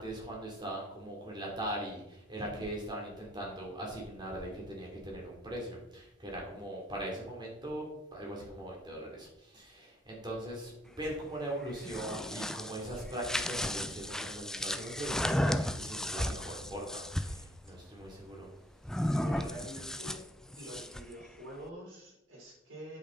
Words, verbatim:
Antes, cuando estaban como con el Atari, era que estaban intentando asignar de que tenía que tener un precio, que era como para ese momento algo así como veinte dólares. Entonces, ver cómo la evolución y cómo esas prácticas se hacen es la mejor forma. No estoy muy seguro. Los videojuegos es que